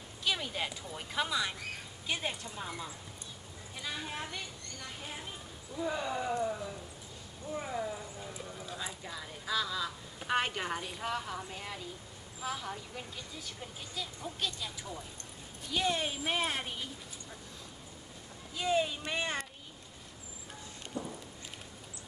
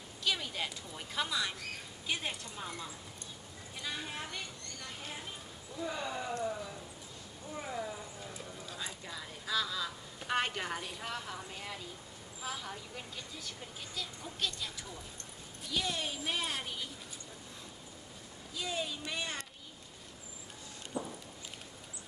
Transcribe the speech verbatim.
Give me that toy. Come on. Give that to Mama. Can I have it? Can I have it? Whoa. Whoa. I got it. Ha-ha. I got it. Ha-ha, Maddie. Ha-ha. You gonna get this? You gonna get that? Go get that toy. Yay, Maddie. Yay, Maddie.